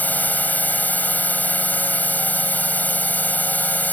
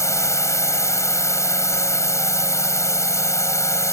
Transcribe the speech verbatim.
(no speech)